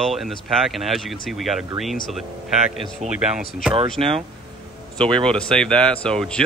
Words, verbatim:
in this pack, and as you can see, we got a green, so the pack is fully balanced and charged now. So we were able to save that. So just